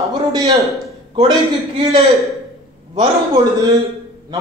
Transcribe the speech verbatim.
அவருடைய கொடைக்கு கீழே வரும் பொழுது